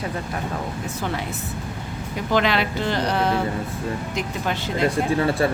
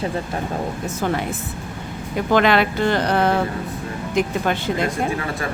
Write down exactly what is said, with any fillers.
হাজার টাকা। ওকে, so nice. এরপরে আরেকটা দেখতে পাচ্ছি, দেখেন